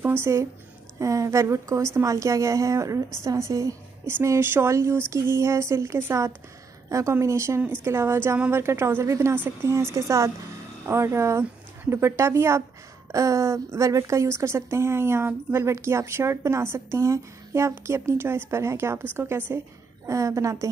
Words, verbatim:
से वेलवेट को इस्तेमाल किया गया है और इस तरह से इसमें शॉल यूज़ की गई है सिल्क के साथ कॉम्बिनेशन। इसके अलावा जामा वर्क का ट्राउज़र भी बना सकते हैं इसके साथ, और दुपट्टा भी आप वेलवेट का यूज़ कर सकते हैं, या वेलवेट की आप शर्ट बना सकते हैं। यह आपकी अपनी चॉइस पर है कि आप उसको कैसे बनाते हैं।